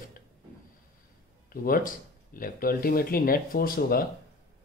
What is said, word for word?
Towards left. तो ultimately net force होगा